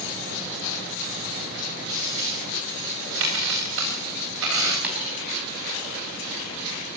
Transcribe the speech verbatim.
(no speech)